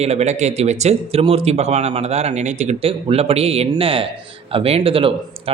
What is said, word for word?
விளக்கேற்றி வச்சு திருமூர்த்தி பகவானை மனதார நினைத்துக்கிட்டு உள்ளபடியே என்ன வேண்டுதலோ